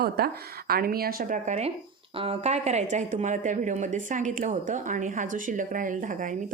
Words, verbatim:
होता आणि मी अशा प्रकारे काय करायचं आहे तुम्हाला त्या व्हिडिओमध्ये सांगितलं होतं आणि हा जो शिल्लक राहिलेला धागा आहे मी